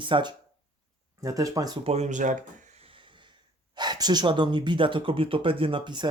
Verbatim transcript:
pisać. Ja też Państwu powiem, że jak przyszła do mnie bida, to kobietopedię napisałem.